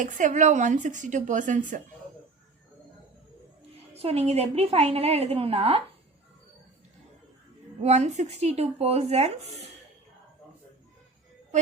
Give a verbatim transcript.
X எவ்வளோ one sixty two percents. So நீங்கள் இது எப்படி ஃபைனலாக எழுதணும்னா ஒன் சிக்ஸ்டி டூ பர்சன்ட்ஸ்